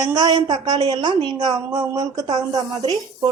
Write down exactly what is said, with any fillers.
வெங்காயம் தக்காளி எல்லாம் நீங்கள் அவங்க அவங்களுக்கு தகுந்த மாதிரி